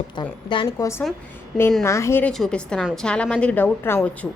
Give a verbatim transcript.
చెప్తాను. దానికోసం నేను నా హెయిరే చూపిస్తున్నాను. చాలామందికి డౌట్ రావచ్చు,